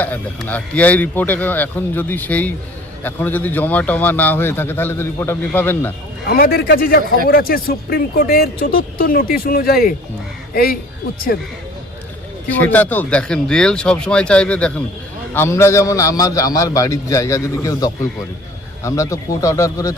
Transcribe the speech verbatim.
দেখুন RTI report এখন যদি সেই এখনো যদি জমা টমা না হয়ে থাকে তাহলে তো রিপোর্ট আপনি পাবেন না। আমাদের কাছে যা খবর আছে সুপ্রিম কোর্টের চতুর্থ নোটিশ অনুযায়ী এই উচ্ছেদ, সেটা তো দেখেন রেল সবসময় চাইবে। দেখেন আমরা যেমন আমার আমার বাড়ির জায়গা যদি কেউ দখল করে আমরা তো কোর্ট অর্ডার করে